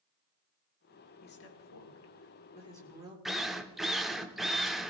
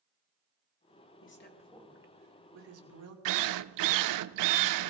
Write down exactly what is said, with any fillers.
He stepped forward with his brilliant blue eyes.